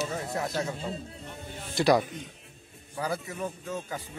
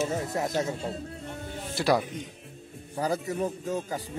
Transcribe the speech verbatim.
इसे आशा करता हूँ। भारत के लोग जो कश्मीर